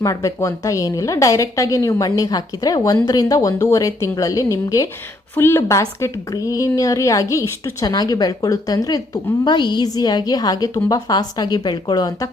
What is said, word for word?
ಮಾಡಬೇಕು ಅಂತ ಏನಿಲ್ಲ. ಡೈರೆಕ್ಟಾಗಿ ನೀವು ಮಣ್ಣಿಗೆ ಹಾಕಿದರೆ ಒಂದರಿಂದ ಒಂದೂವರೆ ತಿಂಗಳಲ್ಲಿ ನಿಮಗೆ ಫುಲ್ ಬ್ಯಾಸ್ಕೆಟ್ ಗ್ರೀನರಿ ಆಗಿ ಇಷ್ಟು ಚೆನ್ನಾಗಿ ಬೆಳ್ಕೊಳ್ಳುತ್ತೆ. ಅಂದರೆ ಇದು ತುಂಬ ಈಸಿಯಾಗಿ ಹಾಗೆ ತುಂಬ ಫಾಸ್ಟಾಗಿ ಬೆಳ್ಕೊಳ್ಳೋ ಅಂತ